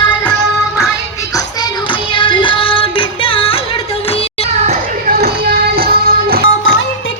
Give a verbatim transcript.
బిడ్డ అల్లుడితో